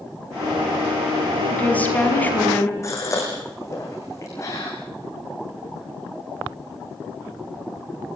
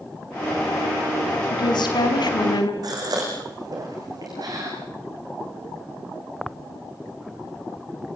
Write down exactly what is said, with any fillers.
The Spanish woman